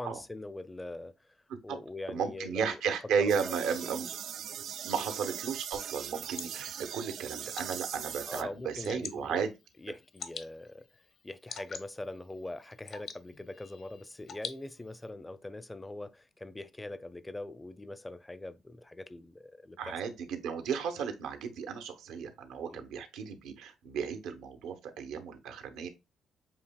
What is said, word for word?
آه. السِن وال بالضبط، و ويعني ممكن لو يحكي لا قدّر حكاية الله ما م م ما حصلتلوش أصلًا، ممكن ي كل الكلام ده، أنا لأ، أنا آه، باتع ممكن يعني باسايره برضه عادي. يحكي يحكي حاجة مثلًا هو حكاها لك قبل كده كذا مرّة، بس يعني نسي مثلًا أو تناسى إن هو كان بيحكيها لك قبل كده، ودي مثلًا حاجة ب من الحاجات ال اللي بتحصل. عادي جدًا، ودي حصلت مع جدي أنا شخصيًا، أنا هو إمم. كان بيحكي لي بي بيعيد الموضوع في أيامه الأخرانية